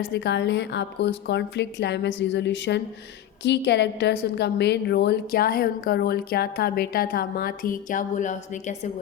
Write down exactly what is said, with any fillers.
निकालने हैं आपको उस कॉन्फ्लिक्ट क्लाइमेक्स रिजोल्यूशन की कैरेक्टर्स, उनका मेन रोल क्या है, उनका रोल क्या था, बेटा था, माँ थी, क्या बोला उसने, कैसे बोला।